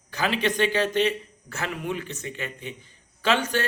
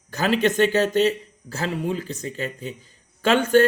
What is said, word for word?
घन किसे कहते, घन मूल किसे कहते। कल से